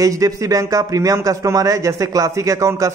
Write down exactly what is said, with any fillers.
H D F C bank का premium customer है, जैसे क्लासिक अकाउंट